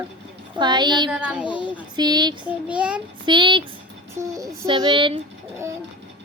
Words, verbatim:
five six six seven